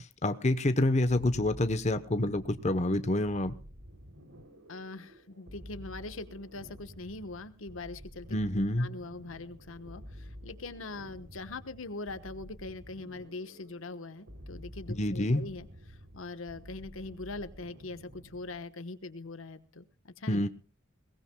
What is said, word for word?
आपके क्षेत्र में भी ऐसा कुछ हुआ था जिससे आपको मतलब कुछ प्रभावित हुए हों आप? अ, देखिए हमारे क्षेत्र में तो ऐसा कुछ नहीं हुआ कि बारिश के चलते हुँ, कुछ नुकसान हुँ। हुआ हो, भारी नुकसान हुआ हो। लेकिन अ, जहाँ पे भी हो रहा था वो भी कहीं न कहीं हमारे देश से जुड़ा हुआ है। तो देखिए दुःख जी, तो जी। होता ही है और अ, कहीं न कहीं बुरा लगता है कि ऐसा कुछ हो रहा है, कहीं पे भी हो रहा है तो अच्छा नहीं हुँ।